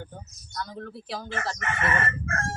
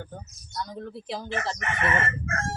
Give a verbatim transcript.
ধানগুলোকে কেমন করে কাটবে।